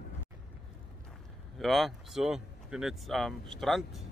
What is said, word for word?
Ja, so, ich bin jetzt am Strand